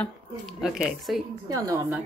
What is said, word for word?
Okay, see, y'all know I'm not